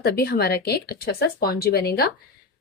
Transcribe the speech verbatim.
तभी हमारा केक अच्छा सा स्पॉन्जी बनेगा।